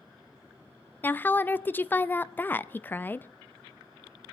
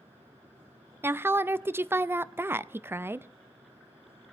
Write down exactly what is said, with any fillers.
Now how on earth did you find out that? He cried.